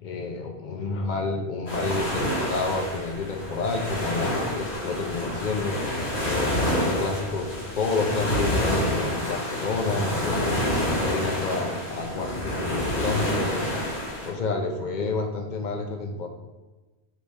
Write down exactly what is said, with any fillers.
eh, un mal, un mal certificado a final de temporada y como lo, lo terminó haciendo eh, los clásicos, todos los clásicos de Barcelona, a, a cuartos de final, o sea, le fue bastante mal esta temporada.